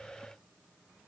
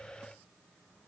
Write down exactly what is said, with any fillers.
(no speech)